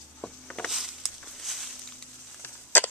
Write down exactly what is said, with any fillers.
(no speech)